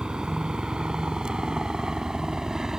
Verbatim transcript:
(no speech)